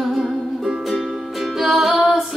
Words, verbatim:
(no speech)